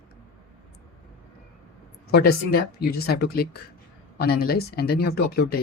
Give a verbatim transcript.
For testing the app, you just have to click on analyze and then you have to upload the